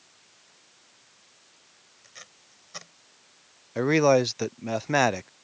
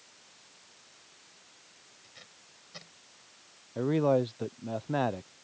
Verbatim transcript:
I realized that mathematics